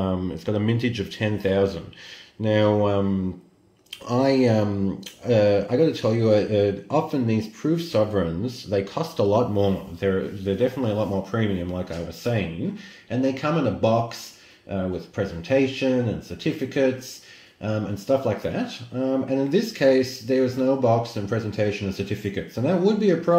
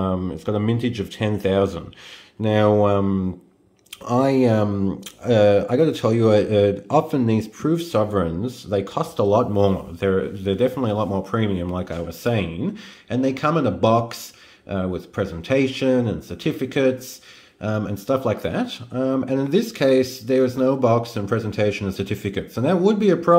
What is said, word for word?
Um, it's got a mintage of ten thousand. Now, um, I um, uh, I got to tell you, uh, uh, often these proof sovereigns, they cost a lot more. They're they're definitely a lot more premium, like I was saying, and they come in a box uh, with presentation and certificates um, and stuff like that. Um, and in this case, there is no box and presentation and certificates, and that would be a problem.